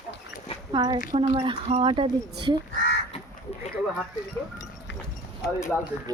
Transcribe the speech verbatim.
আর এখন আমার হাওয়াটা দিচ্ছে।